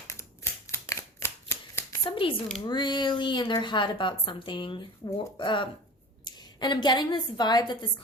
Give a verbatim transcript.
Somebody's really in their head about something. Uh, and I'm getting this vibe that this